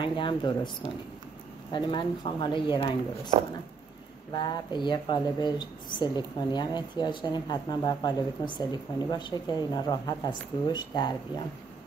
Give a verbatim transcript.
رنگ هم درست کنیم، ولی من میخوام حالا یه رنگ درست کنم و به یه قالب سیلیکونی هم احتیاج داریم. حتما باید قالبتون سیلیکونی باشه که اینا راحت از توش در بیان.